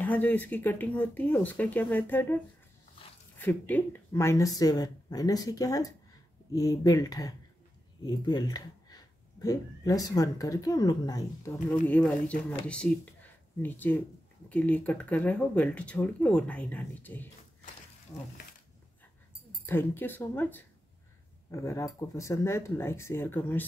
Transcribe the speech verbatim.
यहाँ जो इसकी कटिंग होती है उसका क्या मेथड है, फिफ्टीन माइनस सेवन, माइनस ये क्या है, ये बेल्ट है, ये बेल्ट है, फिर प्लस वन करके हम लोग नाइन। तो हम लोग ये वाली जो हमारी सीट नीचे के लिए कट कर रहे हो बेल्ट छोड़ के, वो नाइन आनी चाहिए। और थैंक यू सो मच। अगर आपको पसंद आए तो लाइक शेयर कमेंट्स